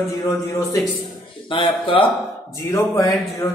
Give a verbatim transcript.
zero zero six, कितना है आपका जीरो पॉइंट जीरो